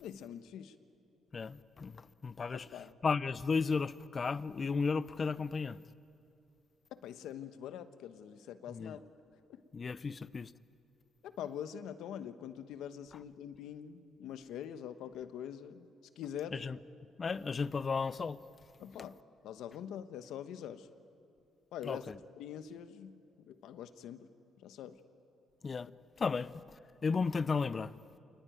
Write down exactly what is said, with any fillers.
Isso é muito fixe. É. Pagas, pagas dois euros por carro e um euro por cada acompanhante. Epá, isso é muito barato, quer dizer, isso é quase yeah. nada. E é fixe a pista. Epá, boa cena, então olha, quando tu tiveres assim um tempinho, umas férias ou qualquer coisa, se quiseres... A gente, é, a gente pode dar lá um salto. Epá, estás à vontade, é só avisares. Pá, eu okay. essas experiências, epá, gosto sempre, já sabes. Yeah. Tá bem, eu vou-me tentar lembrar.